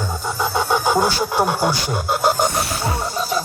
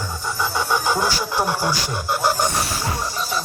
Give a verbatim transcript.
পুরুষোত্তম পুরুষে